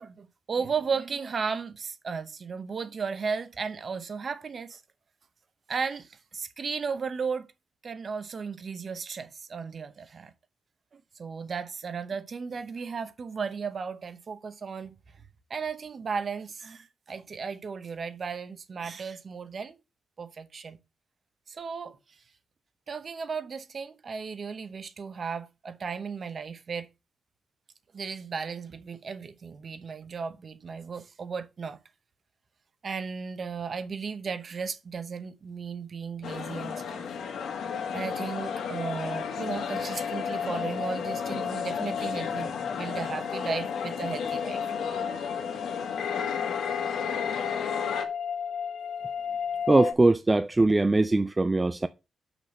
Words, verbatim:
Overworking harms us, you know, both your health and also happiness. And screen overload can also increase your stress, on the other hand. So that's another thing that we have to worry about and focus on. And I think balance, I, th- I told you, right? Balance matters more than perfection. So, talking about this thing, I really wish to have a time in my life where there is balance between everything, be it my job, be it my work, or whatnot. And uh, I believe that rest doesn't mean being lazy and stuff. And I think, uh, you know, consistently following all these things will definitely help you build a happy life with a healthy life. Oh, of course, that truly amazing from your side.